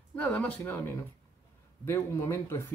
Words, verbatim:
nada más y nada menos de un momento efímero